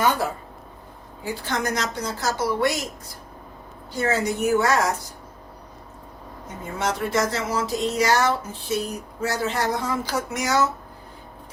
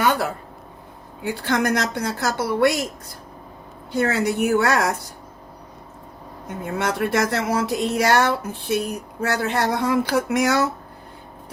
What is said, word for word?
Mother. It's coming up in a couple of weeks here in the U S If your mother doesn't want to eat out and she'd rather have a home-cooked meal,